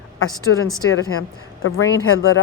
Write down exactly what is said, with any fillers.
I stood and stared at him. The rain had let up.